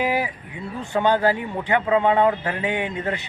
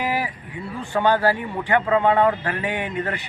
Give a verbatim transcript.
हिंदू समाजाने मोठ्या प्रमाणावर धरणे निदर्शन